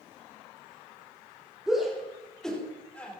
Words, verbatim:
(no speech)